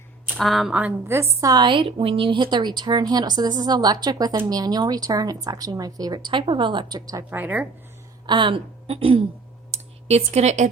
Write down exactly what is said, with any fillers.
Um, on this side, when you hit the return handle, so this is electric with a manual return. It's actually my favorite type of electric typewriter. Um, it's gonna, it